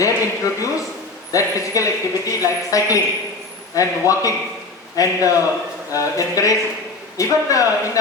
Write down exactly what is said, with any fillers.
They introduce that physical activity like cycling and walking and uh, uh, encourage even uh, in